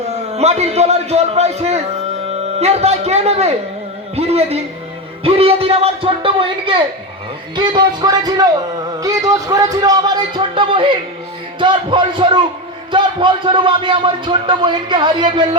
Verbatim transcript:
মাটির তলার জল প্রায় শেষ, এর দায় কে নেবে? ফিরিয়ে দিন, ফিরিয়ে দিন আমার ছোট্ট বহিনকে। কি দোষ করেছিল, কি দোষ করেছিল আমার এই ছোট্ট বহিন, যার ফলস্বরূপ যার ফলস্বরূপ আমি আমার ছোট্ট বহিনকে হারিয়ে ফেললাম।